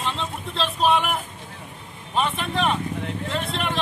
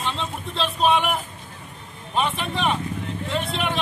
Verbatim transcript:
గుర్తు చేసుకోవాలి. వాస్తవంగా కేసీఆర్